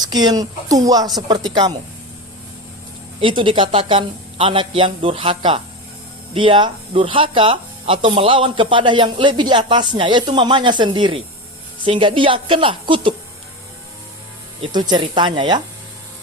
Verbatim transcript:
miskin, tua seperti kamu. Itu dikatakan anak yang durhaka. Dia durhaka atau melawan kepada yang lebih di atasnya, yaitu mamanya sendiri, sehingga dia kena kutuk. Itu ceritanya ya.